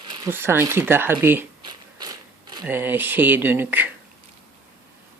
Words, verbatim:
Bu sanki daha bir e, şeye dönük,